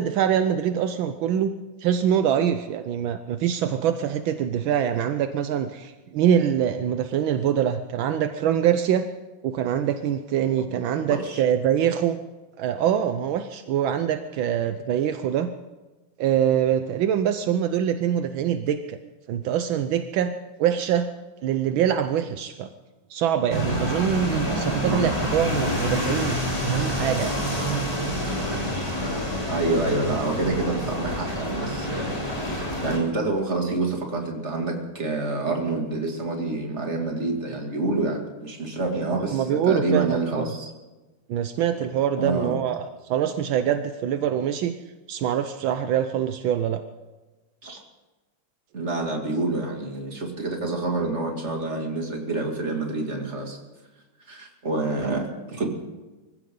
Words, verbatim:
دفاع ريال مدريد اصلا كله تحس ان هو ضعيف، يعني ما ما فيش صفقات في حته الدفاع. يعني عندك مثلا مين ال- المدافعين البودلة؟ كان عندك فران جارسيا، وكان عندك مين تاني؟ كان عندك وحش. آه، بايخو. اه آه، ما هو وحش. وعندك آه، بايخو ده آه، تقريبا. بس هم دول الاتنين مدافعين الدكه، فانت اصلا دكه وحشه للي بيلعب وحش، فصعبه. يعني اظن الصفقات اللي هيحتاجوها مدافعين اهم حاجه يعني. ايوه ايوه، لا هو كده كده انت عندك حق يعني. بس يعني ابتدوا خلاص يجيبوا صفقات. انت عندك آه، ارنولد لسه ماضي مع ريال مدريد ده، يعني بيقولوا يعني مش مش رسمي اه، هما بس بيقولوا تقريبا فعلا، يعني اه. خلاص. انا سمعت الحوار ده ان اه هو خلاص مش هيجدد في الليفر ومشي، بس معرفش بصراحة الريال خلص فيه ولا لا. لا لا، بيقولوا يعني شفت كده كذا خبر ان هو ان شاء الله يعني بنسبة كبيرة قوي في ريال مدريد يعني خلاص. وكنت